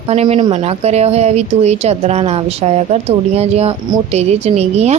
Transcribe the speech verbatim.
ਆਪਾਂ ਨੇ ਮੈਨੂੰ ਮਨਾ ਕਰਿਆ ਹੋਇਆ ਵੀ ਤੂੰ ਇਹ ਚਾਦਰਾਂ ਨਾ ਵਿਛਾਇਆ ਕਰ, ਥੋੜੀਆਂ ਜਿਹੀਆਂ ਮੋਟੇ ਜਿਹੇ 'ਚ ਨਹੀਂ ਗੀਆਂ